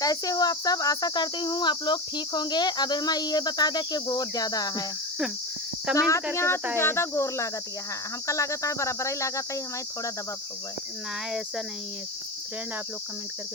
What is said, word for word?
कैसे हो आप सब? आशा करती हूँ आप लोग ठीक होंगे। अब हमें ये बता दे कि गोर ज्यादा है कमेंट करके बताइए। ज्यादा गोर लागत यहाँ हमका लागत है, बराबर ही लागत है, हमारी थोड़ा दबाव हो गया ना। ऐसा नहीं है फ्रेंड, आप लोग कमेंट करके